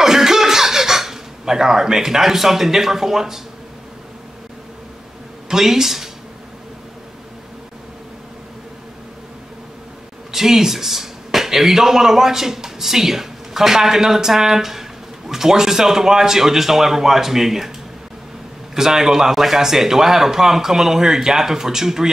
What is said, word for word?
you're good. Like, all right, man, can I do something different for once? Please? Jesus. If you don't want to watch it, see ya. Come back another time. Force yourself to watch it, or just don't ever watch me again. Because I ain't gonna lie, like I said, do I have a problem coming on here yapping for two, three